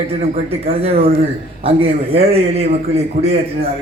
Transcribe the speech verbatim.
கட்டிடம் கட்டி கலைஞர் அவர்கள் அங்கே ஏழை எளிய மக்களை குடியேற்றினார்கள்.